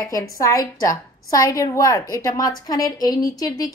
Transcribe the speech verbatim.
দেখেন সাইডটা, সাইডের ওয়ার্ক, এটা মাঝখানের এই নিচের দিকে